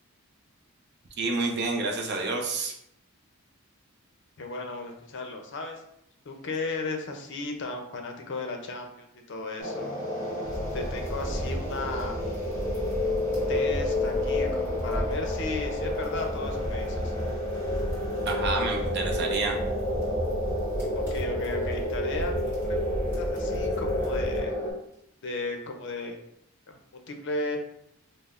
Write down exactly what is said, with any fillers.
Y muy bien, gracias a Dios. Qué bueno escucharlo, ¿sabes? Tú que eres así tan fanático de la Champions y todo eso, te tengo así una un test aquí como para ver si, si es verdad todo eso que dices. Ajá, me interesaría. Ok, ok, ok. Te haré algunas preguntas así como de, de, como de múltiple.